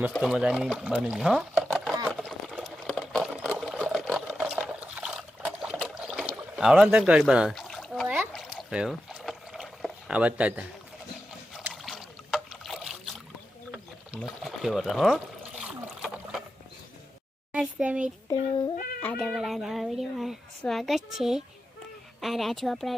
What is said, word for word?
મસ્ત મજાની બની હો. આવડે ને કઢી બનાવે? એવું આ બતા હતા મસ્ત ફ્લેવર હો. મિત્રો, આજે આપણા નવા વિડીયોમાં સ્વાગત છે. અને આજે આપણા